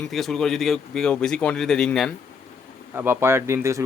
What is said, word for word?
থেকে শুরু করে যদি কেউ বেশি কোয়ান্টিটিতে রিং নেন বা পায়ার ডিম থেকে শুরু